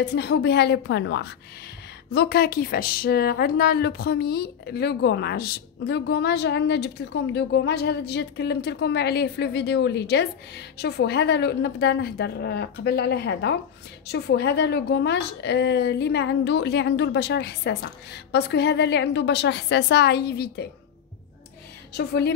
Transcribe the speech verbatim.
تنحو بها لي بوين نوار. دوكا كيفاش عندنا لو بروميي لو غوماج. لو غوماج عندنا جبت لكم دو غوماج، هذا ديجا تكلمت لكم عليه في الفيديو اللي جاز. شوفوا هذا لو نبدا نهدر قبل على هذا. شوفوا هذا لو غوماج اللي ما عنده اللي عنده البشره حساسه، باسكو هذا اللي عنده بشره حساسه يفيتي. شوفوا اللي